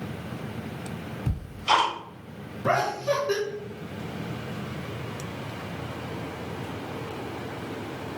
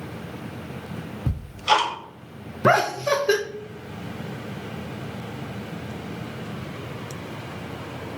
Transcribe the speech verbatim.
(no speech)